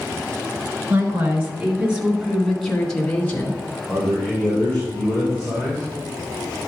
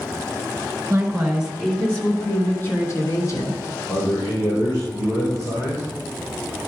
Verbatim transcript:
Likewise, APHIS will prove a curative agent. Are there any others you want to emphasize?